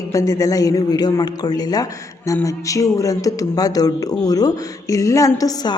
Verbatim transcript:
ಬಂದಿದ್ದೆಲ್ಲ ಏನೂ ವಿಡಿಯೋ ಮಾಡ್ಕೊಳ್ಳಲಿಲ್ಲ. ನಮ್ಮ ಅಜ್ಜಿ ಊರಂತೂ ತುಂಬ ದೊಡ್ಡ ಊರು. ಇಲ್ಲಂತೂ ಸಾ